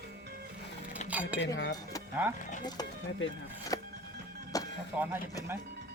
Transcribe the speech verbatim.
ไม่เป็นครับฮะไม่เป็นครับต้องสอนให้จะเป็นไหม